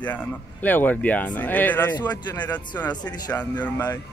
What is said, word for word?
Leo Guardiano. Sì, eh, è della eh. sua generazione, ha sedici anni ormai.